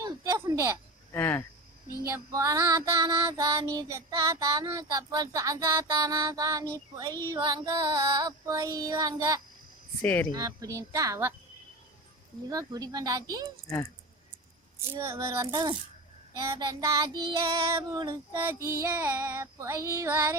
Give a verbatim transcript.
வித்தியாசம் நீங்க போனா தானா சாமி செத்தா தானா கப்பல் சாஞ்சா தானா சாமி போய் வாங்க போய் வாங்க சரி அப்படின்ட்டு அவ இவ குடி பண்டாட்டி இவ வந்தவன் என் பெண்டாட்டிய முழுக்காட்டிய போய் வர